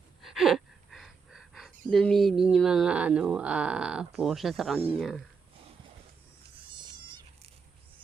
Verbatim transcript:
Dumiding yung mga ano, uh, pusa sa kanya.